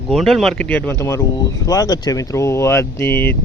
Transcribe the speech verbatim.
Gondal market યાર્ડમાં તમારું સ્વાગત છે મિત્રો। આજની